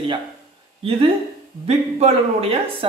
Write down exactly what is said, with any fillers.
சரியா? இது பிக் பலூனுடைய